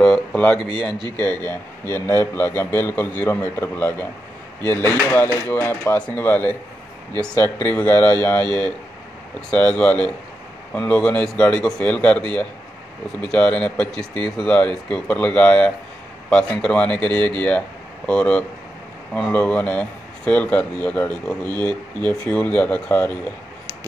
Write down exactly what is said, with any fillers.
Plug भी N G के हैं, ये नए प्लग हैं, बिल्कुल ज़ीरो मीटर प्लग हैं। ये लइए वाले जो हैं पासिंग वाले, ये सेक्टरी वगैरह या ये एक्साइज वाले, उन लोगों ने इस गाड़ी को फेल कर दिया। उस बेचारे ने पच्चीस तीस हज़ार इसके ऊपर लगाया, पासिंग करवाने के लिए गया और उन लोगों ने फेल कर दिया गाड़ी को। ये ये फ्यूल ज़्यादा खा रही है।